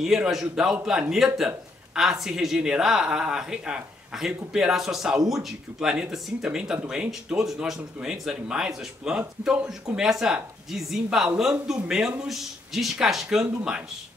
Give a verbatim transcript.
dinheiro, ajudar o planeta a se regenerar, a, a, a recuperar sua saúde, que o planeta sim também está doente, todos nós estamos doentes, os animais, as plantas. Então começa desembalando menos, descascando mais.